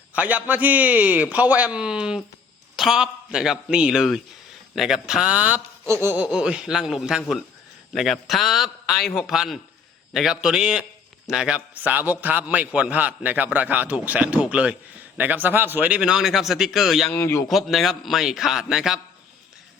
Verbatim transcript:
ขยับมาที่ power amp top นะครับนี่เลยนะครับทับโอ้โอ้โอ้โอ้ลั่งลมทางคุณนะครับทับ ไอ หกพัน นะครับตัวนี้นะครับสาวกทับไม่ควรพลาดนะครับราคาถูกแสนถูกเลยนะครับสภาพสวยได้พี่น้องนะครับสติกเกอร์ยังอยู่ครบนะครับไม่ขาดนะครับ